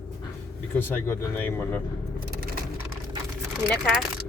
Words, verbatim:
because I got the name on it นี่นะคะ